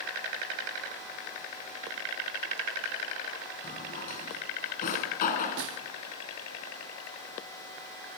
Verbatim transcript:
(no speech)